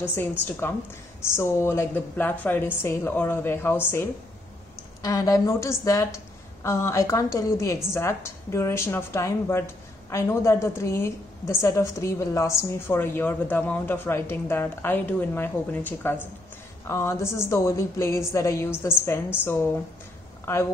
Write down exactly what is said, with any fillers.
the sales to come. So like the Black Friday sale or a warehouse sale. And I've noticed that uh, I can't tell you the exact duration of time, but I know that the three the set of three will last me for a year with the amount of writing that I do in my Hobonichi Kaizen. Uh, this is the only place that I use this pen, so I